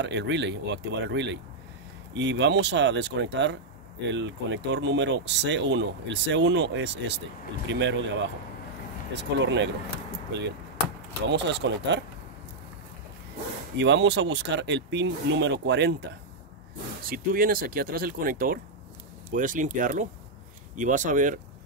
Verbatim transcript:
el relay o activar el relay. Y vamos a desconectar el conector número C uno. El C uno es este, el primero de abajo. Es color negro. Pues bien, vamos a desconectar y vamos a buscar el pin número cuarenta. Si tú vienes aquí atrás del conector, puedes limpiarlo y vas a ver